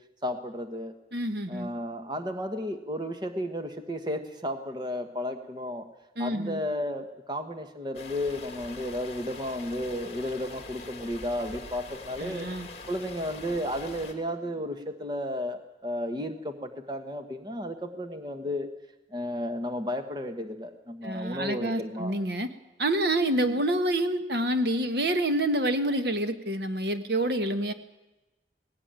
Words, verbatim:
சாப்பிடுறது. அ ம்ஹ்ஹ்ம். அந்த மாதிரி ஒரு விஷயத்தையும், இன்னொரு விஷயத்தையும் சேர்த்து சாப்பிடுற பழக்கணும். அந்த ம்ஹ்ம். காம்பினேஷன்ல இருந்து நம்ம வந்து ஏதாவது விதமா வந்து விதவிதமா குடுக்க முடியுதா அப்படின்னு பார்த்தோம்னாலே, ஆ. குழந்தைங்க வந்து அதுல எதுலயாவது ஒரு விஷயத்துல அ ஈர்க்கப்பட்டுட்டாங்க அப்படின்னா, அதுக்கப்புறம் நீங்க வந்து அ நம்ம பயப்பட வேண்டியதில்ல. நம்ம ஆ உணவு அழகா வகைகள் மா சொன்னீங்க. ஆனா, இந்த ம். உணவையும் தாண்டி வேற எந்தெந்த வழிமுறைகள் இருக்கு? நம்ம இயற்கையோடு எளிமையா